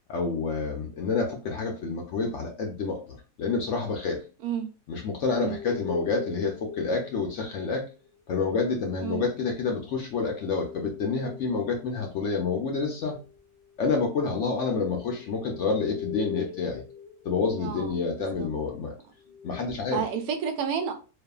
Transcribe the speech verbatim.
أو إن أنا أفُك الحاجة في الميكروويف على قد ما أقدر، لإن بصراحة باخاف، إمم. مش مقتنع أنا بحكاية الموجات اللي هي تفُك الأكل وتسخّن الأكل، فالموجات دي طَب ما هي إمم. الموجات كده، كده بتخش جوّه الأكل دوّة، فبتتنّيها في موجات منها طولية موجودة لسه أنا باكلها الله أعلم لمّا أخش ممكن تغيّر لي إيه في الDNA بتاعي، تبوّظ لي آه، الدنيا، تعمل بالضبط. مو ما ما حدش عارف. فالفكرة كمان